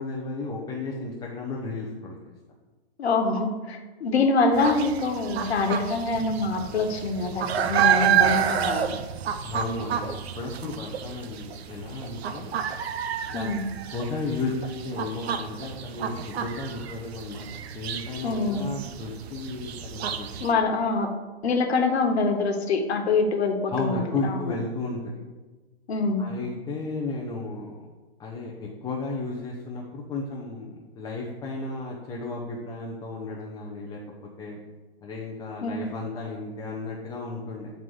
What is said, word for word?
తెలవది. Open జేసి ఇన్‌స్టాగ్రామ్‌లో reels scroll చేస్తా. ఓహో! దీనివల్ల మీకు శారీరకంగా ఏమైనా మార్పులొచ్చినాయా? లేకపోతే ఏమైనా ఇబ్బందులున్నాయా? అవునవును. అప్పుడప్పుడు పడతానండి. ఎలా అంటే ఇట్లా హ్మ్. ఫోటోలు చూడడానికి ఏమో అంటే అసలు బుర్ర తిరగదనమాట. ఏంటని హ్మ్. కూడా దృష్టి సరిగ్గా మన ఆ! నిలకడగా ఉండదు దృష్టి. అటు ఇటు వెళ్ళిపోతూ అవును. అటు ఉంటది. ఇటు అవును. వెళ్తూ ఉంటది. హ్మ్. అయితే నేను అదే ఎక్కువగా యూజ్ చేస్తున్నప్పుడు కొంచెం లైఫ్ పైన చెడు అభిప్రాయంతో ఉండడం గానీ, లేకపోతే అరే! ఇంకా హ్మ్. లైఫ్ అంతా ఇంతే అన్నట్టుగా ఉంటుండే.